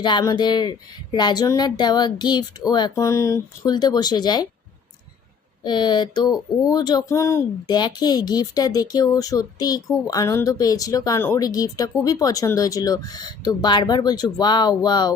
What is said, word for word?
আমাদের রাজন্যার দেওয়া গিফট ও এখন খুলতে বসে যায়। তো ও যখন দেখে গিফটটা দেখে ও সত্যিই খুব আনন্দ পেয়েছিল, কারণ ওর এই গিফটটা খুবই পছন্দ হয়েছিল। তো বারবার বলছে ওয়াও ওয়াও।